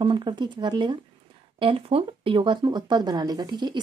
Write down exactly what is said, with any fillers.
आक्रमण करके क्या कर लेगा, एल फोर योगात्मक उत्पाद बना लेगा। ठीक है,